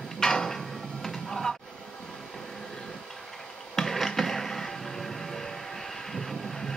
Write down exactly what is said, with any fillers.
(no speech)